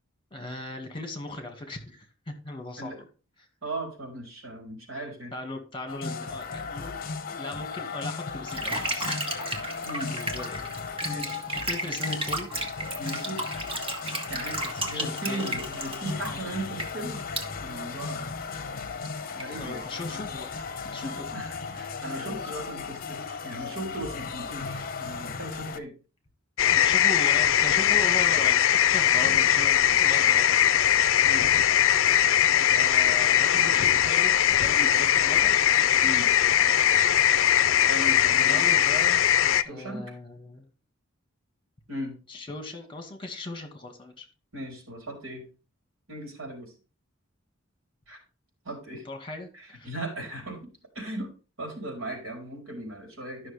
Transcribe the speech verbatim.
آه الاثنين نفس المخرج على فكره. الموضوع صعب. ال- اه فمش مش عارف يعني. تعالوا تعالوا آه م- لا ممكن، اه لا احط بسيط قوي. مم. بالنسبه لي يعني. ماشي. فكره الانسان التاني. ماشي. يعني الفيلم الفيلم أحسن من الفيلم. الموضوع غريب اه يعني. شوف شوف بقى، شوف بقى. أنا شفت راس الكوستيل يعني شفت بس ما كملتوش. أنا محتاج أشوف تاني. شوفوا انا شوفوا مره رئيس تحفه اه بس برضه يعني. مم. آه بشوف الجزء الثالث تقريبا ثلاثة مرة. مم. الجامد شوشانك. ده مم. شوشنك اصلا ما كانش شوشنك خالص على فكره. ماشي طب هتحط إيه؟ انجز حالك بس. حط إيه؟ طور حاجه. لا يا عم. بفضل معاك يا عم ممكن شوية كده.